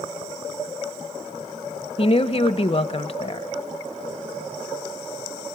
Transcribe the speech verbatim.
He knew he would be welcomed there.